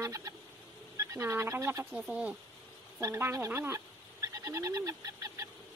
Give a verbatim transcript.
นอนแล้วก็เงียบสักทีสิเสียงดังอยู่นั่นแหละ